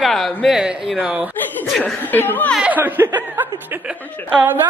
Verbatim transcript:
gotta admit, you know. What? I'm kidding, I'm kidding, I'm kidding. Uh,